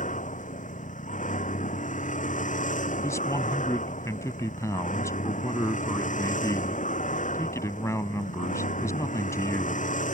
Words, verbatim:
This one hundred fifty pounds, or whatever it may be, take it in round numbers, is nothing to you.